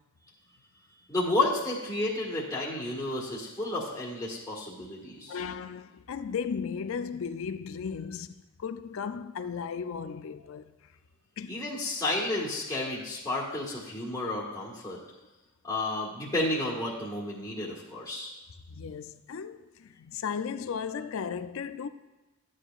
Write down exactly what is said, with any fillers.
The worlds they created were tiny universes full of endless possibilities. And they made us believe dreams could come alive on paper. Even silence carried sparkles of humor or comfort, uh, depending on what the moment needed, of course. Yes, and silence was a character too.